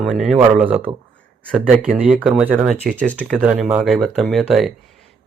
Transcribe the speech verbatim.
महिन्यांनी वाढवला जातो. सध्या केंद्रीय कर्मचाऱ्यांना छेचाळीस टक्के दराने महागाई भत्ता मिळत आहे.